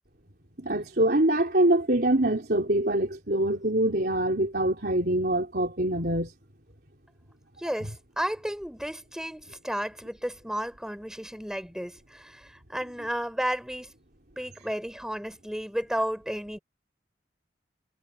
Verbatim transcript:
That's true, and that kind of freedom helps so people explore who they are without hiding or copying others. Yes, I think this change starts with a small conversation like this, and uh, where we speak very honestly without any